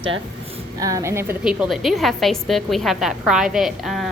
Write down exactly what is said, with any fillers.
stuff. Um, and then for the people that do have Facebook, we have that private um,